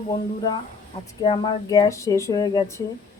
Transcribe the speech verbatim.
বন্ধুরা, আজকে আমার গ্যাস শেষ হয়ে গেছে।